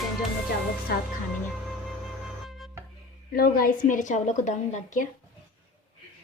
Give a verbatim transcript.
जो हमने चावलों के साथ खानी है। लो गाइस, मेरे चावलों को दम लग गया।